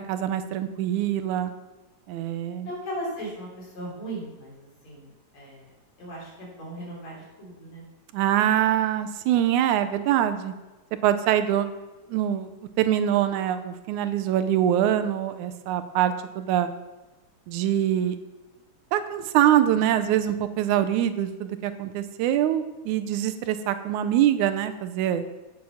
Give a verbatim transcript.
casa mais tranquila, eh Não que ela seja uma pessoa ruim, mas assim, eh, eu acho que é bom renovar de tudo, né. Ah, sim, é verdade. Você pode sair do no terminou, né, o finalizou ali o ano, essa parte toda de estar cansado, né, às vezes um pouco exaurido de tudo que aconteceu e desestressar com uma amiga, né, fazer